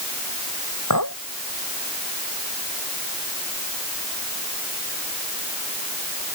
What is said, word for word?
(no speech)